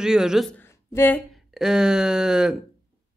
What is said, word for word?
Ve e,